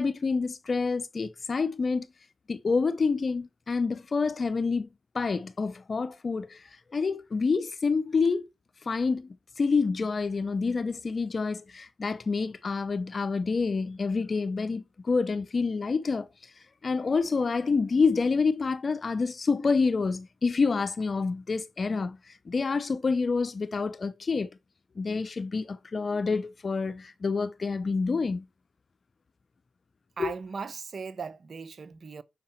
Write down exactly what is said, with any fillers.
between the stress, the excitement, the overthinking, and the first heavenly bite of hot food, I think we simply find silly joys. You know, these are the silly joys that make our our day every day very good and feel lighter. And also, I think these delivery partners are the superheroes, if you ask me, of this era. They are superheroes without a cape. They should be applauded for the work they have been doing. I must say that they should be